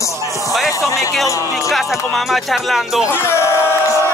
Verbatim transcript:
Por eso me quedo en mi casa con mamá charlando.